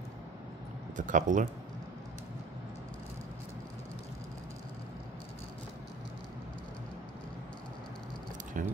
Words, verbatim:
With the coupler. Okay.